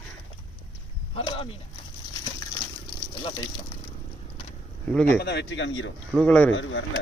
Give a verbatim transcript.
ஹராமீனா எல்லாம் சைஸ் தான். உங்களுக்கு வெற்றி காண்கிறோம். ப்ளூ கலர் வரல.